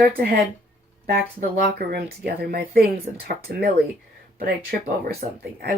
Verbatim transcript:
start to head back to the locker room together, my things, and talk to Millie, but I trip over something. I